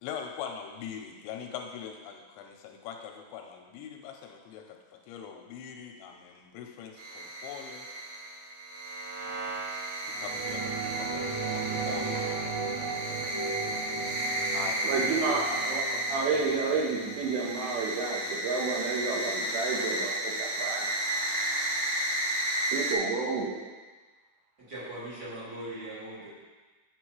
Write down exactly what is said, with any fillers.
leo alikuwa anahubiri, yani kama vile kanisani kwake alikuwa anahubiri, basi amekuja akatupatia ile ubiri na amemreference kwa pole. Lazima awe awe mpiga mawe yake, sababu anaweza kumsaidia na kukafanya. Sio bongo. Nitakuamisha magoli ya Mungu.